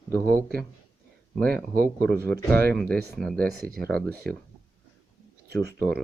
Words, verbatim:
до голки, ми голку розвертаємо десь на десять градусів в цю сторону.